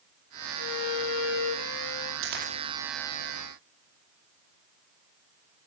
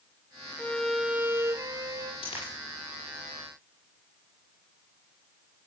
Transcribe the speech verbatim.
(no speech)